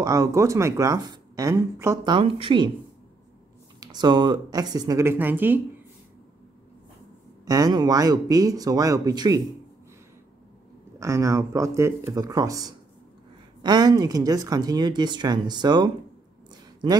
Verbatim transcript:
I'll go to my graph and plot down three. So x is negative ninety and y will be, so y will be three. And I'll plot it with a cross. And you can just continue this trend. So the next